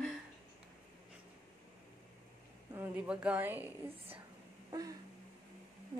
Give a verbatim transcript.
Oh, di ba guys?